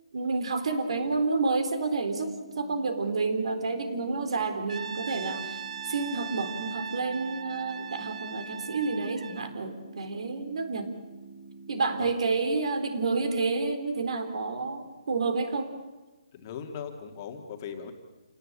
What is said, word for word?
Mình học thêm một cái ngôn ngữ mới sẽ có thể giúp cho công việc của mình và cái định hướng lâu dài của mình, có thể là xin học bổng học lên ờ, đại học hoặc là thạc sĩ gì đấy chẳng hạn ở cái nước Nhật. Thì bạn thấy cái ờ, định hướng như thế như thế nào, có phù hợp hay không? Định hướng nó cũng ổn, bởi vì bạn